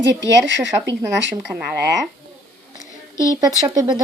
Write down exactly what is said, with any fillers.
Będzie pierwszy shopping na naszym kanale i pet shopy będą